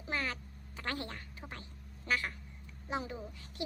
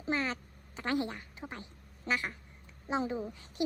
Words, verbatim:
มาจากร้านขายยาทั่วไปนะคะลองดู